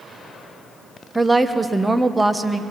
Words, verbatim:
Her life was the normal blossoming